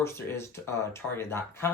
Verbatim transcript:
Of course, there is uh, Target dot com.